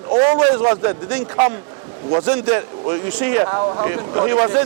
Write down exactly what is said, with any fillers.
Always was there. Didn't come, wasn't there. You see here, how, how he was in.